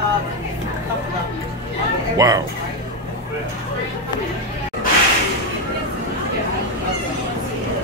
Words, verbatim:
Wow.